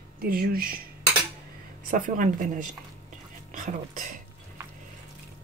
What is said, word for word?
ندير جوج صافي وغندبدا نخلط.